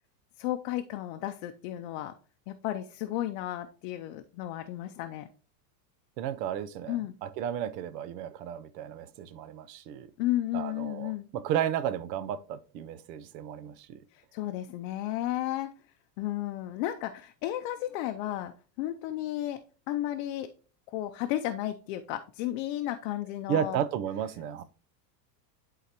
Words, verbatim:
爽快感を出すっていうのは、やっぱりすごいなっていうのはありましたね。で、なんかあれですよね、うん。諦めなければ夢は叶うみたいなメッセージもありますし、うんうんあうんうの、ん。ま、暗い中でも頑張ったっていうメッセージ性もありますし。そうですね。うーん、なんか映画自体はほんとにあんまりこう派手じゃないっていうか、地味な感じいや、だのと思いますね。あ